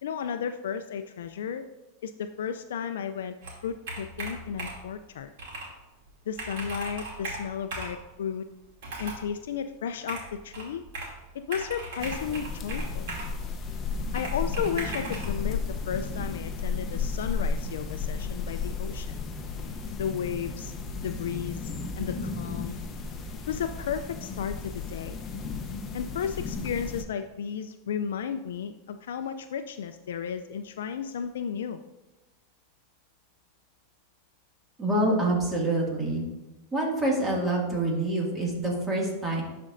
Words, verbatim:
You know, another first I treasure is the first time I went fruit picking in an orchard. The sunlight, the smell of ripe fruit, and tasting it fresh off the tree, it was surprisingly joyful. I also wish I could relive the first time I attended a sunrise yoga session by the ocean. The waves, the breeze, and the calm. It was a perfect start to the day. And first experiences like these remind me of how much richness there is in trying something new. Well, absolutely. One first I love to relive is the first time